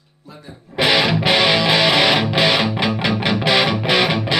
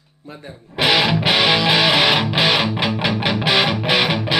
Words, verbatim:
Модерн.